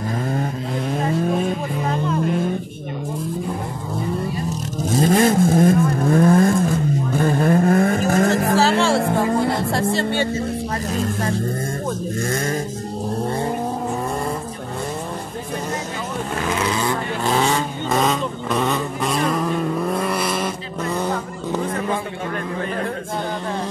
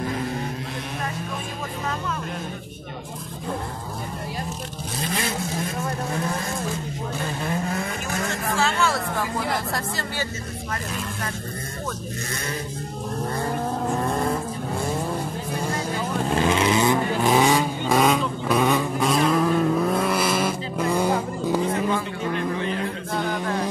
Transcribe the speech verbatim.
Сломалась, по-моему, он совсем медленно, смотри, даже смотрит.